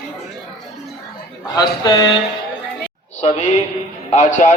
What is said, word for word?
हस्ते सभी आचार्य